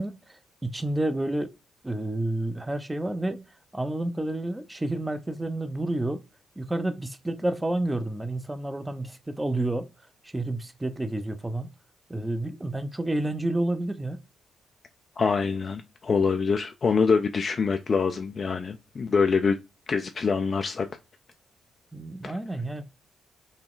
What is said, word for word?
İçinde böyle e, her şey var ve anladığım kadarıyla şehir merkezlerinde duruyor. Yukarıda bisikletler falan gördüm ben. İnsanlar oradan bisiklet alıyor. Şehri bisikletle geziyor falan. E, bilmiyorum, ben çok eğlenceli olabilir ya. Aynen olabilir. Onu da bir düşünmek lazım yani. Böyle bir gezi planlarsak. Aynen yani.